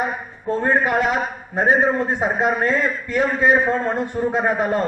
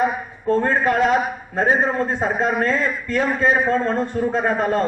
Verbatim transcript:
Covid काळात नरेंद्र मोदी सरकारने PM care fund म्हणून सुरू करण्यात आला.